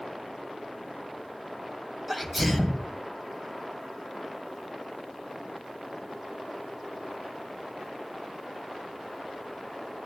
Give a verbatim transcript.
(no speech)